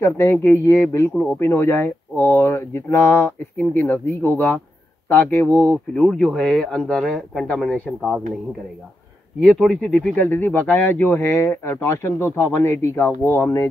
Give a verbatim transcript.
करते हैं कि ये बिल्कुल ओपन हो जाए और जितना स्किन के नज़दीक होगा ताकि वो फ्लूइड जो है अंदर कंटामिनेशन काज नहीं करेगा। ये थोड़ी सी डिफ़िकल्टी थी। बकाया जो है टॉर्शन तो था एक सौ अस्सी का, वो हमने